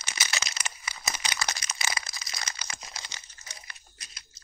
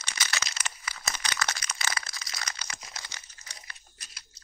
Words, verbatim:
(no speech)